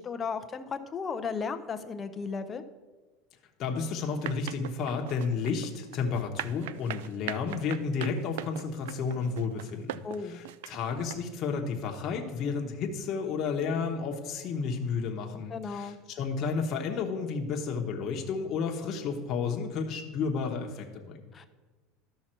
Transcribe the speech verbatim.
Oder auch Temperatur oder Lärm das Energielevel? Da bist du schon auf dem richtigen Pfad, denn Licht, Temperatur und Lärm wirken direkt auf Konzentration und Wohlbefinden. Oh. Tageslicht fördert die Wachheit, während Hitze oder Lärm oft ziemlich müde machen. Genau. Schon kleine Veränderungen wie bessere Beleuchtung oder Frischluftpausen können spürbare Effekte bringen.